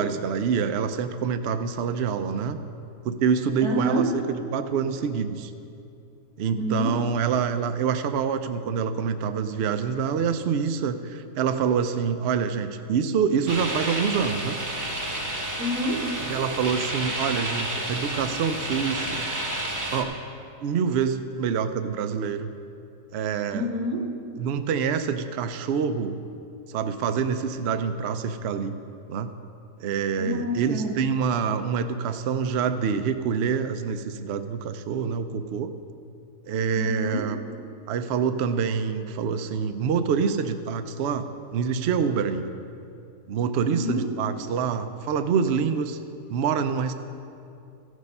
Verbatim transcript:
que ela ia, ela sempre comentava em sala de aula, né? Porque eu estudei uhum. com ela cerca de quatro anos seguidos. Então, uhum. ela, ela, eu achava ótimo quando ela comentava as viagens dela. E a Suíça, ela falou assim, olha, gente, isso, isso já faz alguns anos, né? Uhum. Ela falou assim, olha, gente, a educação suíça, ó, mil vezes melhor que a do brasileiro. É, uhum. Não tem essa de cachorro, sabe, fazer necessidade em praça e ficar ali, né? É, uhum. Eles têm uma, uma educação já de recolher as necessidades do cachorro, né, o cocô. É, aí falou também, falou assim, motorista de táxi lá, não existia Uber ainda. Motorista de táxi lá, fala duas línguas, mora numa